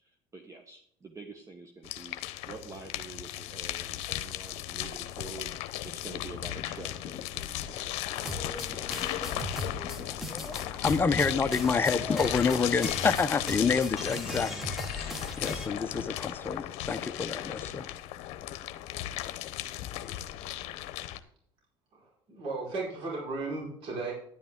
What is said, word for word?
But yes, the biggest thing is going to be what library is the A A M playing on and moving forward. It's going to be about a I'm, I'm here nodding my head over and over again. You nailed it, exact. Yes, and this is a concern. Thank you for that, Lester. Well, thank you for the room today.